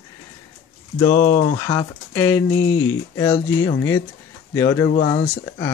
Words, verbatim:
don't have any algae on it. The other ones